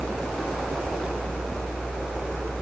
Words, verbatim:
(no speech)